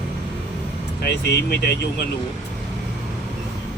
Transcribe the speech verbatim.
ใช้สีไม่แต่ยุงกับหนู